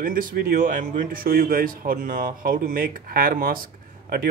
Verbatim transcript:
In this video I am going to show you guys how, uh, how to make hair mask